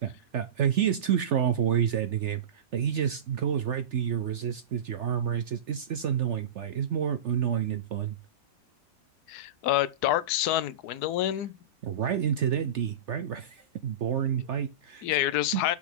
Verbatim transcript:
Yeah, uh, uh, he is too strong for where he's at in the game. Like he just goes right through your resistance, your armor. It's just it's it's annoying fight. It's more annoying than fun. Uh, Dark Sun Gwendolyn. Right into that D, right? Right. Boring fight. Yeah, you're just hide